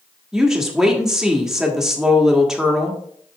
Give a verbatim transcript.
"You just wait and see," said the Slow Little Turtle.